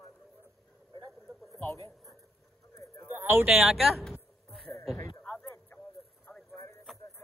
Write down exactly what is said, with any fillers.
Out है यहाँ का।